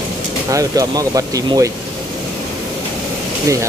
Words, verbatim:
ហើយបន្ទាប់មកក៏បាត់ទីមួយនេះ